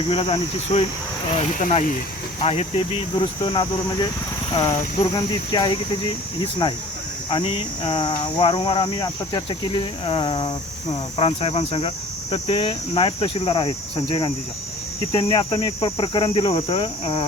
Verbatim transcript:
वेगवेगळ्या जाण्याची सोय इथं नाही आहे आहे ते बी दुरुस्त नादुरुस्त म्हणजे दुर्गंधी इतकी आहे की त्याची हीच नाही. आणि वारंवार आम्ही आता चर्चा केली प्रांतसाहेबांसंग, तर ते नायब तहसीलदार आहेत संजय गांधीच्या, की त्यांनी आता मी एक प्रकरण दिलं होतं